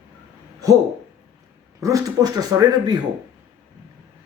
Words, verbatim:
हो, हृष्टपुष्ट शरीर भी हो,